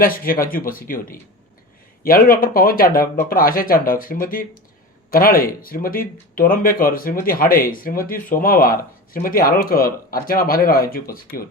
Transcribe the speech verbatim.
शिक्षकांची उपस्थिती होती. यावेळी डॉक्टर पवन चांडक, डॉक्टर आशा चांडक, श्रीमती कराळे, श्रीमती तोरंबेकर, श्रीमती हाडे, श्रीमती सोमावार, श्रीमती आरळकर, अर्चना भालेराव यांची उपस्थिती होती.